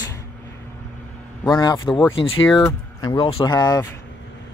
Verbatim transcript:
running out for the workings here, and we also have